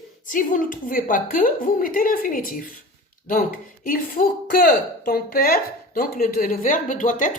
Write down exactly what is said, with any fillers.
Si vous ne trouvez pas que, vous mettez l'infinitif. Donc, il faut que ton père, donc le, le verbe doit être